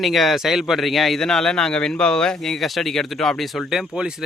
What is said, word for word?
நீங்கள் செயல்படுறீங்க, இதனால் நாங்கள் வெண்பாவை எங்கள் கஸ்டடிக்கு எடுத்துட்டோம் அப்படின்னு சொல்லிட்டு போலீஸ்